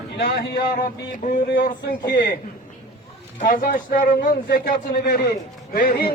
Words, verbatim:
İlahi ya Rabbi buyuruyorsun ki kazançlarının zekatını verin. Verin